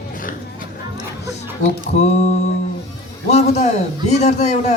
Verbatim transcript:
ओखो उहाँको त बिदर त एउटा